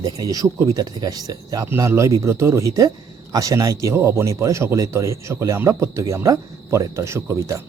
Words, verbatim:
দেখেন এই যে সুখ কবিতাটা থেকে আসছে যে আপনার লয় বিব্রত রহিতে আসে নাই কেহ অবনী পরে সকলের তরে সকলে আমরা প্রত্যেকে আমরা পরের তরে সুখ কবিতা।